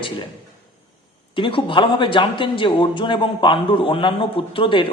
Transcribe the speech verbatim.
ছিলেন। তিনি খুব ভালোভাবে জানতেন যে অর্জুন এবং পাণ্ডুর অন্যান্য পুত্রদের